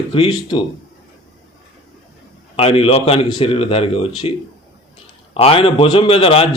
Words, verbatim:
క్రీస్తు ఆయన ఈ లోకానికి శరీరధారిగా వచ్చి ఆయన భుజం మీద రాజ్యం